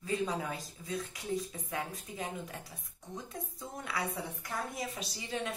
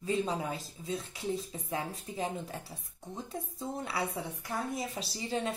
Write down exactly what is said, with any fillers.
Will man euch wirklich besänftigen und etwas Gutes tun? Also das kann hier verschiedene